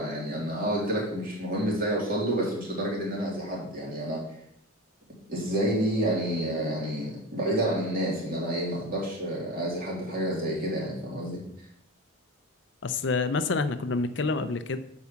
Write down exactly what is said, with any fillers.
يعني انا اه قلت لك مش مهم ازاي اوصل له، بس مش لدرجه ان انا اذي حد. يعني انا ازاي دي يعني يعني بعيدا عن الناس ان انا ايه ما اقدرش اذي حد في حاجه زي كده، يعني فاهم قصدي؟ اصل مثلا احنا كنا بنتكلم قبل كده